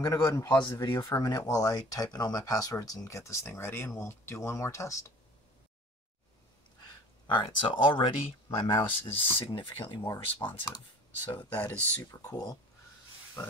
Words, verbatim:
I'm going to go ahead and pause the video for a minute while I type in all my passwords and get this thing ready, and we'll do one more test. Alright, so already my mouse is significantly more responsive, so that is super cool. But